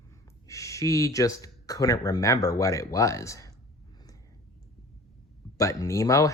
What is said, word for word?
She just couldn't remember what it was. But Nemo